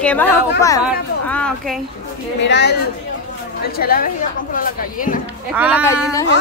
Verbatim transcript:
¿Qué vas a ocupar? Ah, ok. Mira, el, el Chela había ido a comprar la gallina. Es que ah, la gallina es